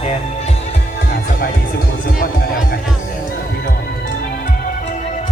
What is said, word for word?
แอนสบายดีสุขุมสุขคนก็แล้วกันพี่น้อง